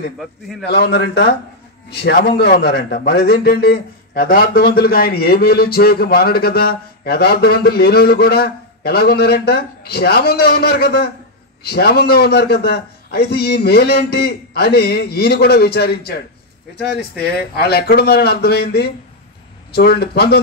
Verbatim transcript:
భక్తిహీనులు ఎలా ఉన్నారంట? క్షేమంగా ఉన్నారంట. మరి అదేంటండి? యథార్థవంతులకు ఆయన ఏ మేలు చేయక మానడు కదా. యథార్థవంతులు లేని వాళ్ళు కూడా ఎలాగున్నారంట? క్షేమంగా ఉన్నారు కదా, క్షేమంగా ఉన్నారు కదా. అయితే ఈ మేలేంటి అని ఈయన కూడా విచారించాడు. విచారిస్తే వాళ్ళు ఎక్కడున్నారని అర్థమైంది. చూడండి పంతొమ్మిది